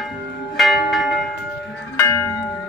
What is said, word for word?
(no speech)